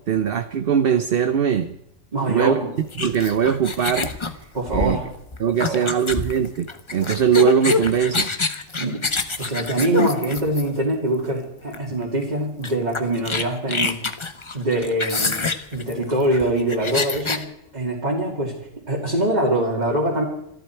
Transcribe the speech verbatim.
tendrás que convencerme no, luego, yo... porque me voy a ocupar. Por favor. Eh, tengo que hacer algo urgente. Entonces luego me convence. O sea, te animo a que entres en internet y busques noticias de la criminalidad en, de, en, en territorio y de la droga en España. Pues, o sea, no de la droga, la droga también.